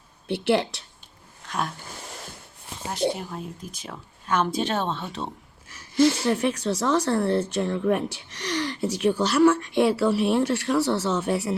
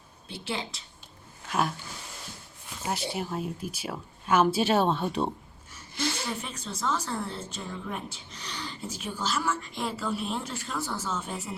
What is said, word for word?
，beget。好 ，slash 天环游地球。好，我们接着往后读。Mister Fix was also in the General Grant. In the Yokohama, he had gone to English Consul's office and